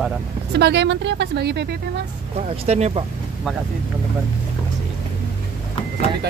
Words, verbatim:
Sebagai menteri apa sebagai P P P, Mas? Pak, extend ya, Pak. Makasih teman-teman. Terima kasih.